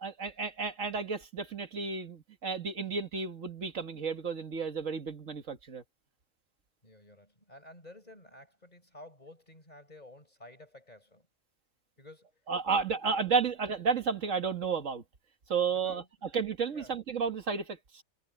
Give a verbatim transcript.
and, and, and I guess definitely uh, the Indian tea would be coming here because India is a very big manufacturer. Yeah, you're right. And and there is an aspect. It's how both things have their own side effect as well. Because Uh, uh, th- uh, that is uh, that is something I don't know about. So, because uh, can you tell me yeah, something about the side effects?